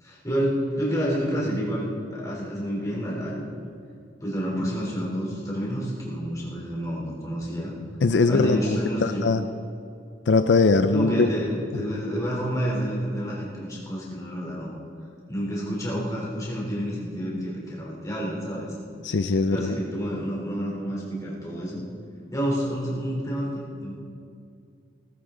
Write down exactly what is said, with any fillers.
Igual, lo que hace, lo que hacen igual, hacen, hacen muy bien al, al, pues dar una aproximación a todos esos términos que uno muchas veces no, no conocía. Es, es A veces hay verdad, muchos términos que yo, trata, trata de dar como que de, de, de, de buena forma de, de entender a la gente muchas cosas que uno la verdad no, nunca escucha o cuando escucha no tiene ni sentido de qué, de qué realmente hablan, ¿sabes? sí, sí, es Me parece verdad. que toma una, una buena forma de explicar todo eso. Digamos, un, un tema que